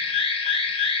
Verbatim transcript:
(no speech)